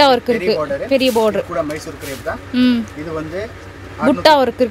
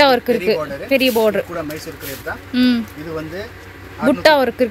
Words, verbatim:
work இருக்கு பெரிய border கூட மைசூர் கிரேப் தான் இது வந்து புட்டா ஒர்க்